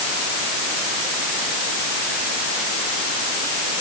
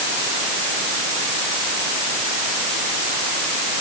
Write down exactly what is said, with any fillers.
(no speech)